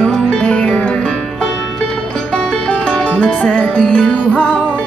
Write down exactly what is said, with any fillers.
Air looks at the U-Haul.